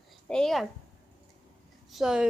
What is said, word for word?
There you go. So